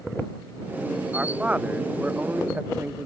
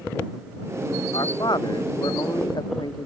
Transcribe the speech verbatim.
Our fathers were only acquainted